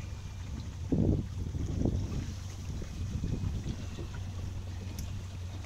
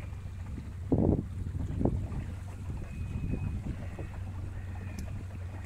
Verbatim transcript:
(no speech)